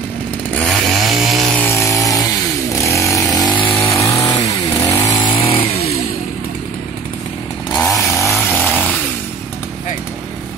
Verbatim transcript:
(no speech)